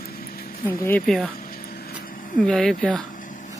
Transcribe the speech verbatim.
ਗਏ ਪਿਆ ਗਏ ਪਿਆ